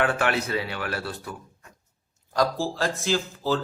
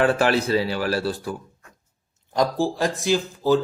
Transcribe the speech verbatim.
अड़तालीस रहने वाला है दोस्तों। आपको एच सी एफ और